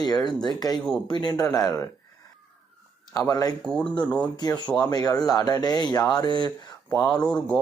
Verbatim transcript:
எழுந்து கைகூப்பி நின்றனர். அவர்களை கூர்ந்து நோக்கிய சுவாமிகள், அடடே, யாரு? பாலூர் கோ